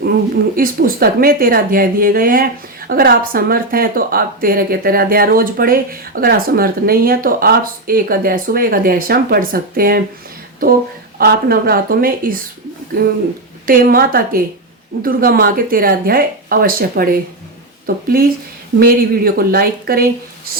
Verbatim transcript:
इस पुस्तक में तेरह अध्याय दिए गए हैं। अगर आप समर्थ हैं तो आप तेरह के तेरह अध्याय रोज पढ़े, अगर आप समर्थ नहीं है तो आप एक अध्याय सुबह एक अध्याय शाम पढ़ सकते हैं। तो आप नवरात्रों में इस ते माता के दुर्गा माँ के तेरह अध्याय अवश्य पढ़े। तो प्लीज़ मेरी वीडियो को लाइक करें,